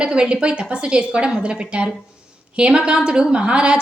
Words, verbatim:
వెళ్ళిపోయి తపస్సు చేసుకోవడం మొదలుపెట్టారు. హేమకాంతుడు మహారాజు